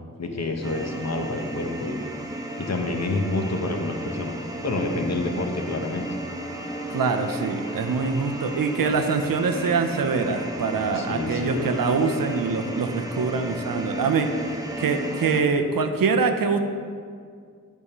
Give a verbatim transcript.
de que eso es malo para el cuerpo. Y también es injusto para algunas personas. Bueno, depende del deporte, claramente. Claro, sí, es muy injusto. Y que las sanciones sean severas para sí, aquellos sí. que la usen y los, los descubran usando. A mí, que, que cualquiera que